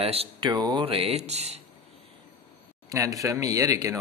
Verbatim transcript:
storage, and from here you can